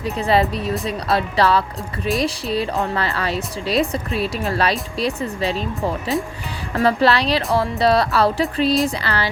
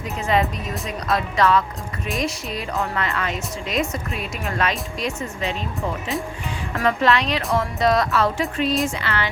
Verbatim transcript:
because I'll be using a dark grey shade on my eyes today, so creating a light base is very important. I'm applying it on the outer crease and